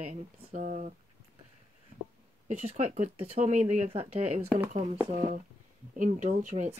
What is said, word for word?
So it's just quite good. They told me the exact date it was going to come, so indulge me. It's